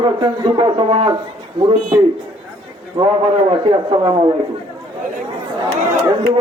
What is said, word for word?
যুব সমাজ মুরব্বী নোয়াপাড়াবাসী আসসালামু আলাইকুম।